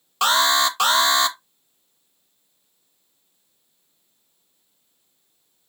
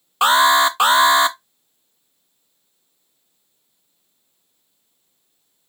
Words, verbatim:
(no speech)